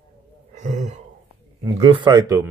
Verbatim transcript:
Good fight though, man.